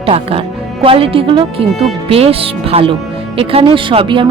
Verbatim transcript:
টাকার। কোয়ালিটিগুলো কিন্তু বেশ ভালো। এখানে সবই আমি